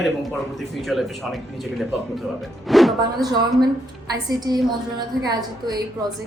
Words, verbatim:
এবং পরবর্তী ফিউচার লাইফে অনেক নিজেকে ডেভেলপ করতে পারবে। বাংলাদেশ গভর্নমেন্ট আইসিটি মন্ত্রণালয় থেকে আয়োজিত এই প্রজেক্ট